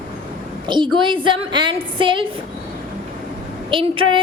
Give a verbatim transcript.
egoism and self interest